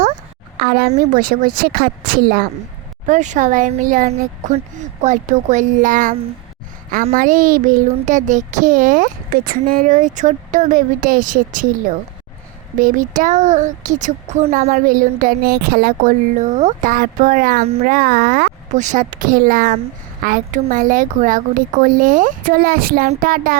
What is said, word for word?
আর আমি বসে বসে খাচ্ছিলাম। তারপর সবাই মিলে অনেকক্ষণ গল্প করলাম। আমার এই বেলুনটা দেখে পেছনের ওই ছোট্ট বেবিটা এসেছিল। বেবিটাও কিছুক্ষণ আমার বেলুনটা নিয়ে খেলা করলো। তারপর আমরা প্রসাদ খেলাম আর একটু মেলায় ঘোরাঘুরি করলে চলে আসলাম। টাটা।